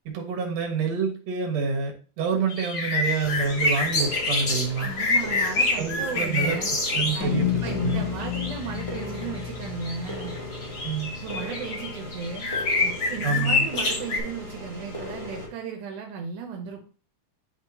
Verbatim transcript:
இப்ப கூட அந்த நெல்லுக்கு அந்த கவர்மெண்ட்டே வந்து நெறைய அந்த வந்து வாங்கி வச்சுப்பாங்க தெரியுமா? ஆமாங்க. அதான் அது கண்டிப்பா கூட ஒரு நல்ல பிரச்சனைன்னு கண்டிப்பா கேள்விப்பட்டேன். இந்த மாதிரி தான் மழை பெய்யுதுன்னு வச்சுக்கோங்களேன். ம். இப்ப மழை பெஞ்சுட்டு இருக்கு. இந்த ஆமா. மாதிரி மழை பெய்யுதுன்னு வச்சுக்கோங்களேன், இப்பலாம் நெற்கதிர்கள்லாம் நல்லா வந்துரும்.